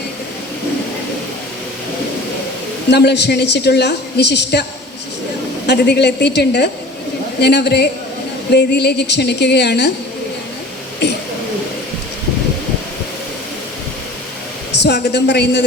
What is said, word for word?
നമ്മൾ ക്ഷണിച്ചിട്ടുള്ള വിശിഷ്ട അതിഥികൾ എത്തിയിട്ടുണ്ട്. ഞാൻ അവരെ വേദിയിലേക്ക് ക്ഷണിക്കുകയാണ്. സ്വാഗതം പറയുന്നത്